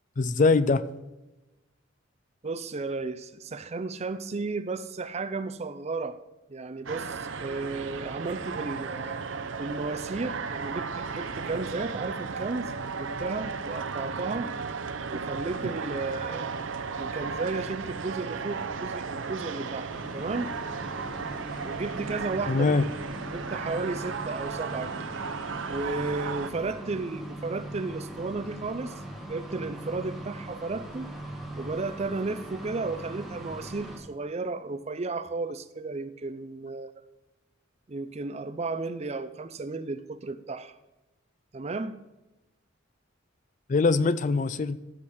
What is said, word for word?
ازاي ده؟ بص يا ريس، سخان شمسي بس حاجة مصغرة. يعني بص، آه عملته بال بالمواسير. يعني جبت جبت كنزات، عارف الكنز، جبتها وقطعتها وخليت ال- الكنزاية، شلت الجزء اللي فوق والجزء والجزء اللي تحت، تمام. وجبت كذا واحدة تمام. منهم، جبت حوالي ستة أو سبعة كده. و- وفردت ال... وفردت الاسطوانة دي خالص، جبت الانفرادي بتاعها فردته. وبدأت أنا ألفه كده وخليتها مواسير صغيرة رفيعة خالص كده، يمكن يمكن أربعة مللي أو خمسة مللي القطر بتاعها. تمام. ايه لازمتها المواسير دي؟